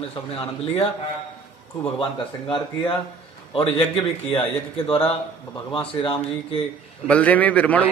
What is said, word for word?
सबने आनंद लिया, खूब भगवान का श्रृंगार किया और यज्ञ भी किया। यज्ञ के द्वारा भगवान श्री राम जी के बलदेव में